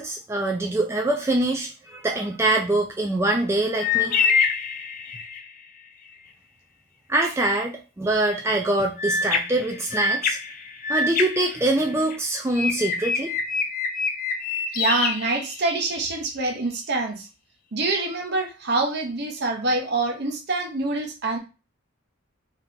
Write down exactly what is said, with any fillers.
Uh, did you ever finish the entire book in one day like me? I tried, but I got distracted with snacks. Uh, did you take any books home secretly? Yeah, night study sessions were instance. Do you remember how would we survive our instant noodles and